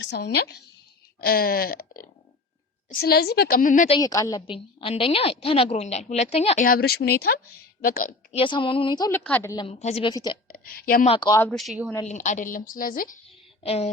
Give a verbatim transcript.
ሰውኛል ስለዚህ በቃ መጠየቅ አለብኝ አንደኛ ተነግሮኛል ሁለተኛ ያብርሽ ሁኔታም በቃ የሰሞኑ ሁኔታው ልክ አይደለም ከዚህ በፊት የማቀው አብርሽ ይሆነልኝ አይደለም ስለዚህ